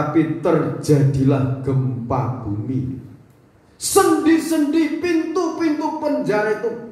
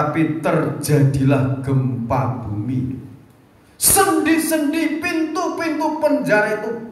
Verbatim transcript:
Tapi terjadilah gempa bumi. Sendi-sendi pintu-pintu penjara itu